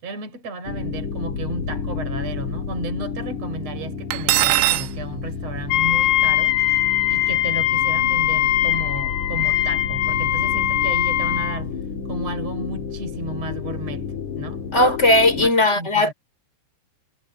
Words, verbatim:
realmente te van a vender como que un taco verdadero, ¿no? Donde no te recomendaría es que te metieras como que a un restaurante muy caro y que te lo quisieran vender como, como taco, porque entonces siento que ahí ya te van a dar como algo muchísimo más gourmet, ¿no? Ok, y Más nada, la